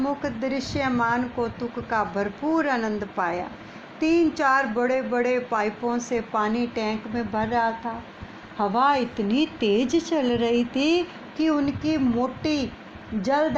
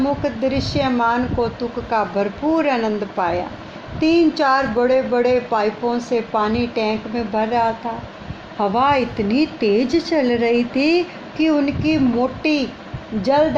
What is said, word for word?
मुख दृश्यमान कौतुक का भरपूर आनंद पाया। तीन चार बड़े बड़े पाइपों से पानी टैंक में भर रहा था। हवा इतनी तेज चल रही थी कि उनकी मोटी जल